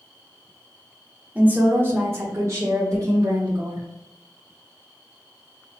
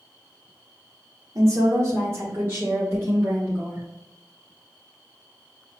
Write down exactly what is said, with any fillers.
And so those knights had good share of the King Brandegore.